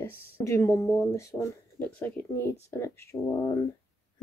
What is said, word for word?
Yes, I'll do one more on this one. Looks like it needs an extra one.